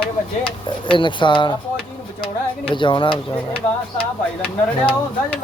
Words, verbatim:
ਇਹ ਨੁਕਸਾਨ ਬਚਾਉਣਾ ਬਚਾਉਣਾ ਬਚਾਉਣਾ